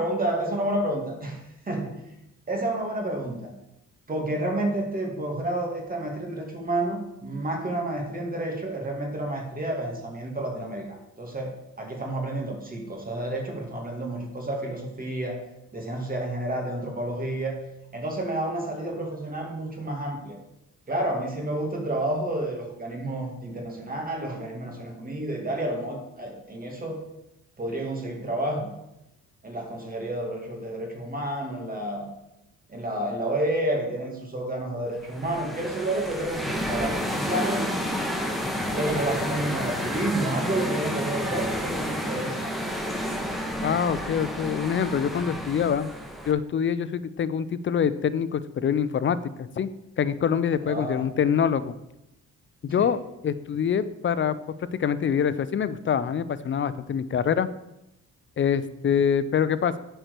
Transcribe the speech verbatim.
Pregunta, es una buena pregunta. Esa es una buena pregunta. Porque realmente este posgrado de esta maestría en Derechos Humanos, más que una maestría en Derecho, es realmente una maestría de pensamiento latinoamericano. Entonces, aquí estamos aprendiendo, sí, cosas de Derecho, pero estamos aprendiendo muchas cosas de filosofía, de ciencias sociales en general, de antropología. Entonces me da una salida profesional mucho más amplia. Claro, a mí sí me gusta el trabajo de los organismos internacionales, los organismos de Naciones Unidas y tal, y a lo mejor en eso podría conseguir trabajo, en las consejerías de derechos, de derechos humanos, en la, en, la, en la O E A, que tienen sus órganos de derechos humanos. Quiero ser lo que quiero Ah, ok, ok. Un ejemplo, yo cuando estudiaba, yo estudié, yo soy, tengo un título de técnico superior en informática, ¿sí? Que aquí en Colombia se puede considerar un tecnólogo. Yo estudié para pues, prácticamente vivir eso, así me gustaba, a mí me apasionaba bastante mi carrera, este, pero ¿qué pasa?